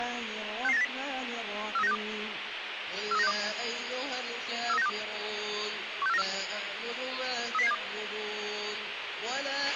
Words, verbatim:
الرحمن الرحيم قل يا أيها الكافرون لا أعبد ما تعبدون ولا